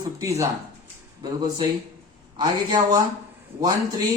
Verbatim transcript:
Fifty जा, बिल्कुल सही। आगे क्या हुआ, वन थ्री